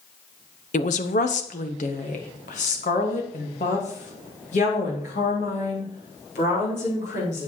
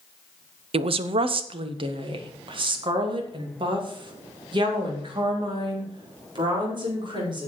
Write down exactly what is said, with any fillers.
It was a rustly day, scarlet and buff, yellow and carmine, bronze and crimson.